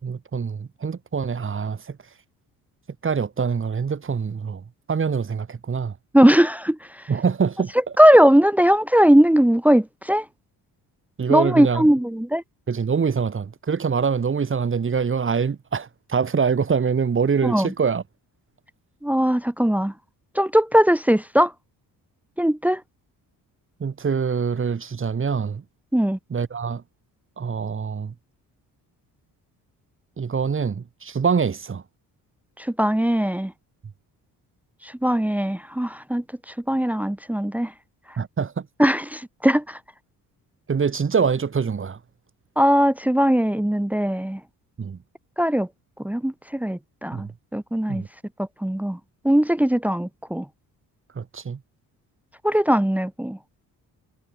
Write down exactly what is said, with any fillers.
핸드폰, 핸드폰에, 아, 색, 색깔이 없다는 걸 핸드폰으로, 화면으로 생각했구나. 색깔이 없는데 형태가 있는 게 뭐가 있지? 이거를 너무 그냥, 이상해 보이는데? 그지, 너무 이상하다. 그렇게 말하면 너무 이상한데, 네가 이걸 알, 답을 알고 나면은 머리를 어. 칠 거야. 아, 잠깐만. 좀 좁혀질 수 있어? 힌트? 힌트를 주자면, 응. 내가, 어, 이거는 주방에 있어. 주방에, 주방에. 아, 난 또 주방이랑 안 친한데. 진짜? 근데 진짜 많이 좁혀준 거야. 아, 주방에 있는데 음, 색깔이 없고 형체가 있다. 음, 누구나 음, 있을 법한 거. 움직이지도 않고, 그렇지. 소리도 안 내고.